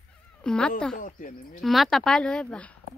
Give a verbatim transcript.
Mata. Mata palo, Eva.